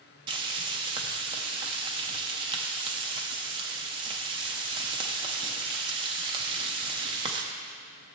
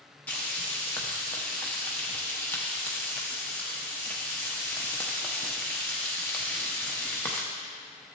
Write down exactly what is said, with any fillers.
(no speech)